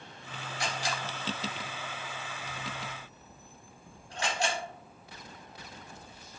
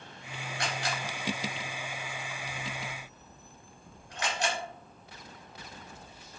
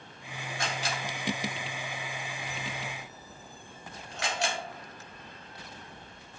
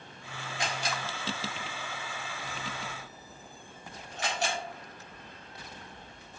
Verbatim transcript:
(no speech)